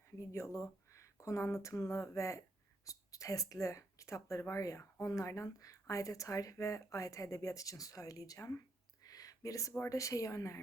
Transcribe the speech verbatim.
videolu, konu anlatımlı ve testli kitapları var ya, onlardan A Y T tarih ve A Y T edebiyat için söyleyeceğim. Birisi bu arada şeyi önermiş.